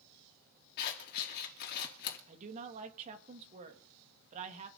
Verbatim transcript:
I do not like Chaplin's work, but I have